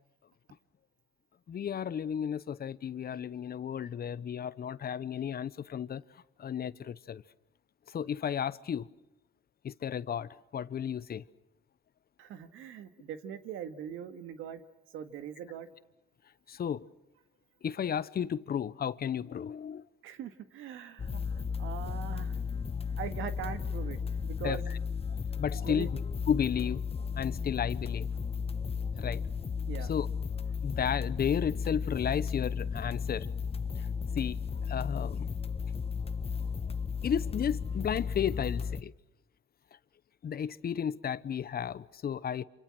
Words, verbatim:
We are living in a society, we are living in a world where we are not having any answer from the uh, nature itself. So if I ask you, is there a god, what will you say? Definitely, I believe in God. So there is a God. So if I ask you to prove, how can you prove? uh, I, I can't prove it because Definitely. But still there is, you believe and still I believe, right? yeah. So that there itself relies your answer. See, um, it is just blind faith, I'll say. The experience that we have. So I